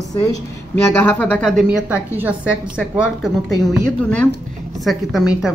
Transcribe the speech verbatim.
Vocês. Minha garrafa da academia tá aqui já século, século, que eu não tenho ido, né? Isso aqui também tá